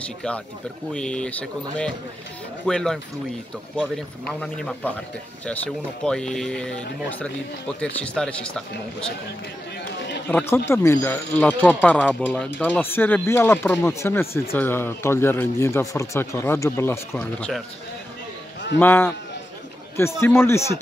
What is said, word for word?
musicati, per cui secondo me quello ha influito, può avere influ- ma una minima parte, cioè se uno poi dimostra di poterci stare ci sta comunque secondo me. Raccontami la tua parabola, dalla Serie B alla promozione senza togliere niente a Forza e Coraggio, bella squadra. Certo. Ma che stimoli si